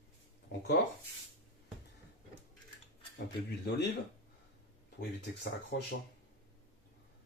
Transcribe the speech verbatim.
Encore. Un peu d'huile d'olive pour éviter que ça accroche. Hein.